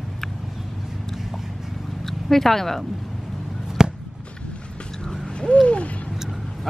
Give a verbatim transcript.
What are you talking about? Ooh.